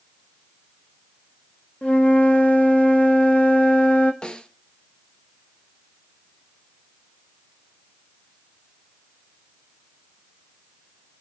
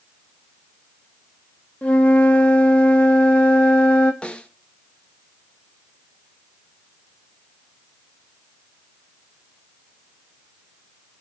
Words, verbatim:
(no speech)